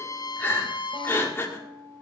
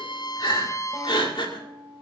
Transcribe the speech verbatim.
(no speech)